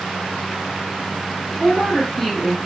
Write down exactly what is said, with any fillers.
four hundred feet is